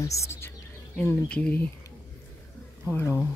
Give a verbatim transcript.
In the beauty of it all.